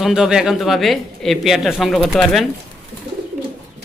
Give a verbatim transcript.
পছন্দ হবে একান্তভাবে এই পেয়ারটা সংগ্রহ করতে পারবেন।